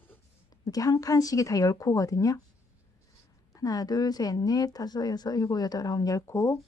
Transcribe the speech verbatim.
이렇게 한 칸씩이 다 열 코거든요. 하나, 둘, 셋, 넷, 다섯, 여섯, 일곱, 여덟, 아홉, 열 코.